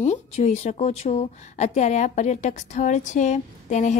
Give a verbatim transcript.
જોઈ શકો છો અત્યારે આ પર્યટક સ્થળ છે તેને